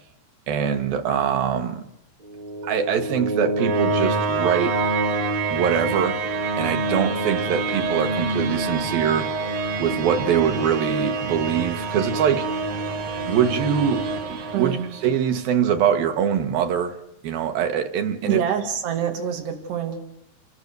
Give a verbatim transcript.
And um, I, I think that people just write whatever, and I don't think that people are completely sincere with what they would really believe. Because it's like, would you would you say these things about your own mother? You know, I, I- and and if Yes, I know it's always a good point.